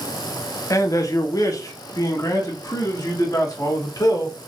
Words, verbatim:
And as your wish being granted proves you did not swallow the pill,